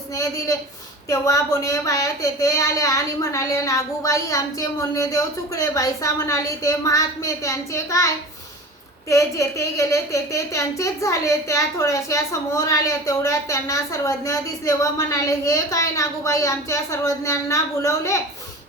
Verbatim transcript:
स्नेह दिले तेव्हा बोने बाया तेथे आल्या आणि म्हणाले, नागूबाई आमचे म्हणणे देव चुकले. बाईसा म्हणाली, ते महात्मे त्यांचे काय, ते जेथे गेले तेथे त्यांचेच झाले. त्या थोड्याशा समोर आल्या तेवढ्यात त्यांना सर्वज्ञ दिसले व म्हणाले, हे काय नागूबाई आमच्या सर्वज्ञांना बोलवले.